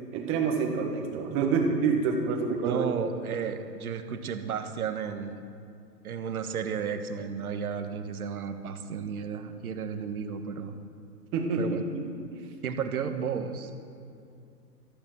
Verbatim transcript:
Entremos en contexto. No, eh, yo escuché Bastian en, en una serie de X-Men. Había alguien que se llamaba Bastian y era, y era el enemigo, pero, pero bueno. ¿Quién partió? Vos.